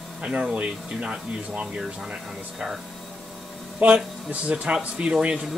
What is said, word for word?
I normally do not use long gears on it on this car. But this is a top speed-oriented